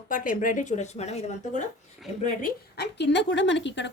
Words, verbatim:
పార్ట్లో ఎంబ్రాయిడరీ చూడొచ్చు మేడం, ఇది అంతా కూడా ఎంబ్రాయిడరీ. అండ్ కింద కూడా మనకి ఇక్కడ